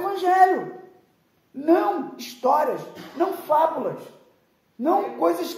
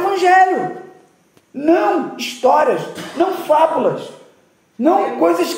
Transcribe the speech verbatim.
Evangelho. Não histórias, não fábulas, não coisas